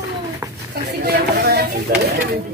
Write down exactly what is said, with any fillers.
Pag si Kuya